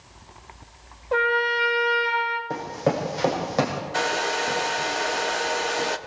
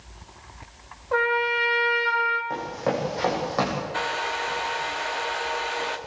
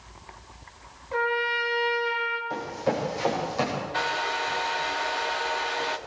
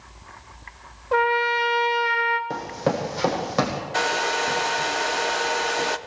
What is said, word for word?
(no speech)